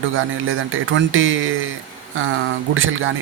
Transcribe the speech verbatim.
కానీ లేదంటే ఎటువంటి గుడిసెలు కానీ